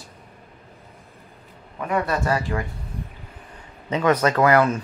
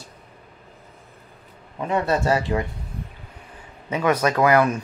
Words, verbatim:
Wonder if that's accurate. I think it was like around